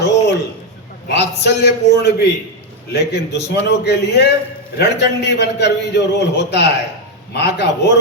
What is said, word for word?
role वात्सल्यपूर्ण भी, लेकिन दुश्मनों के लिए रणचंडी बनकर भी जो रोल होता है, माँ का वो